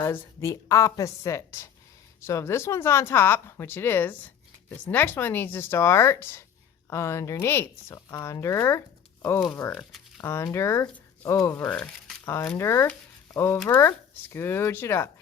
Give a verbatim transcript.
does the opposite. So if this one's on top, which it is, this next one needs to start underneath. So under, over, under, over, under, over, scooch it up.